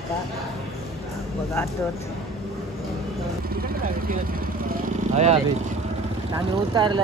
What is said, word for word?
बघा आठवत. आम्ही उतारलं.